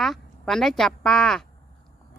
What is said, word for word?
วันได้จับปลา